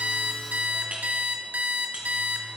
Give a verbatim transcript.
(no speech)